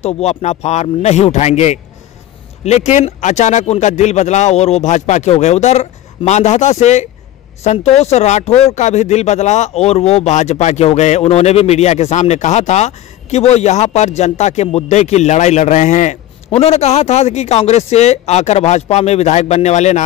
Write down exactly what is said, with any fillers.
तो वो अपना फॉर्म नहीं उठाएंगे। लेकिन अचानक उनका दिल बदला और वो भाजपा के हो गए। उधर मांधाता से संतोष राठौर का भी दिल बदला और वो भाजपा के हो गए। उन्होंने भी मीडिया के सामने कहा था कि वो यहाँ पर जनता के मुद्दे की लड़ाई लड़ रहे हैं। उन्होंने कहा था कि कांग्रेस से आकर भाजपा में विधायक बनने वाले